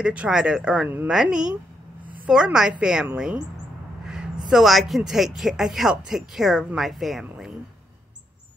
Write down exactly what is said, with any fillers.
to try to earn money for my family so I can take care, help take care of my family.